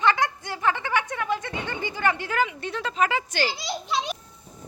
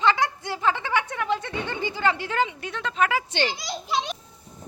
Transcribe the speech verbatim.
ফাটাচ্ছে, ফাটাতে পারছে না, বলছে দিদুন ভিতরাম, দিদুরাম দিদুন তো ফাটাচ্ছে।